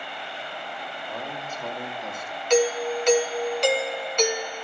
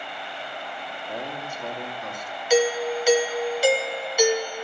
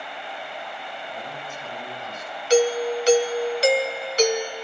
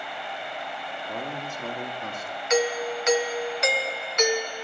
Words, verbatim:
All is well in health.